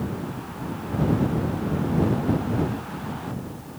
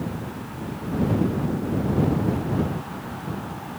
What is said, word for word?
(no speech)